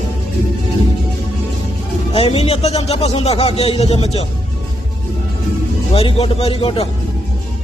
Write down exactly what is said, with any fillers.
ਐਵੇਂ ਨਹੀਂ ਅੱਧਾ ਚਮਚਾ ਪਸੰਦ ਦਾ ਖਾ ਕੇ ਆਈਦਾ ਚਮਚ। Very good very good.